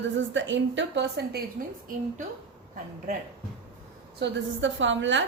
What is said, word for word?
This is the into percentage means into one hundred. So this is the formula